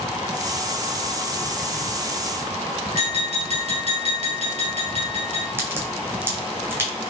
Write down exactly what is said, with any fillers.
(no speech)